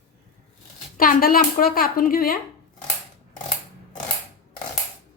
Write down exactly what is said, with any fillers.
कांदा लांबकळं कापून घेऊया.